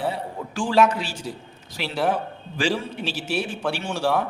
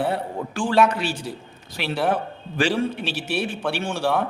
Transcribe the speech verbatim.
Two lakh reached. So இந்த வெறும் இன்னைக்கு தேதி பதிமூணு தான்,